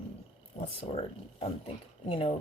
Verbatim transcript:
what's the word? I'm thinking, you know,